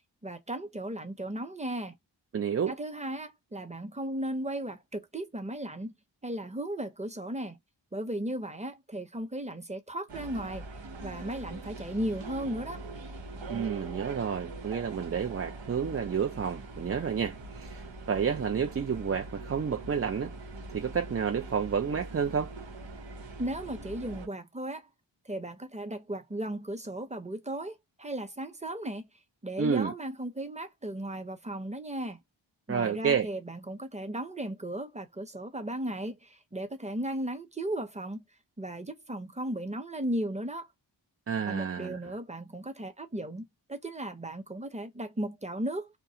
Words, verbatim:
và tránh chỗ lạnh chỗ nóng nha. Mình Cái hiểu. thứ hai á, là bạn không nên quay quạt trực tiếp vào máy lạnh hay là hướng về cửa sổ nè. Bởi vì như vậy á, thì không khí lạnh sẽ thoát ra ngoài và máy lạnh phải chạy nhiều hơn nữa đó. Ừm, mình nhớ rồi, có nghĩa là mình để quạt hướng ra giữa phòng, mình nhớ rồi nha. Vậy á, là nếu chỉ dùng quạt mà không bật máy lạnh á, thì có cách nào để phòng vẫn mát hơn không? Nếu mà chỉ dùng quạt thôi á, thì bạn có thể đặt quạt gần cửa sổ vào buổi tối hay là sáng sớm nè, để gió Ừm, mang không khí mát từ ngoài vào phòng đó nha. rồi Ngoài ra ok. thì bạn cũng có thể đóng rèm cửa và cửa sổ vào ban ngày để có thể ngăn nắng chiếu vào phòng và giúp phòng không bị nóng lên nhiều nữa đó. Và một điều À, nữa bạn cũng có thể áp dụng, đó chính là bạn cũng có thể đặt một chảo nước